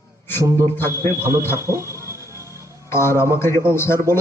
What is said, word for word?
সুন্দর থাকবে, ভালো থাকো। আর আমাকে যখন স্যার বলে